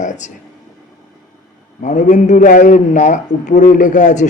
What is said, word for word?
আছে। মানবেন্দু রায়ের না উপরে লেখা আছে